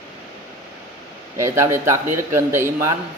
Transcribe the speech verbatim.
Yaitu ditakdirkan teu iman